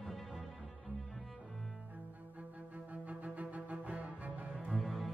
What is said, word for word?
(no speech)